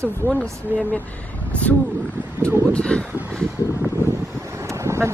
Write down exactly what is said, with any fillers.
zu wohnen, das wäre mir zu tot. Man